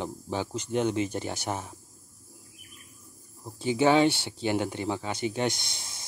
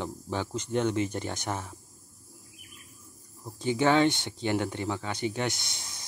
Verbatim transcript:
bagus, dia lebih jadi asap. Oke guys, sekian dan terima kasih guys.